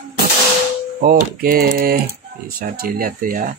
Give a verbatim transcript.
Oke, bisa dilihat tuh ya.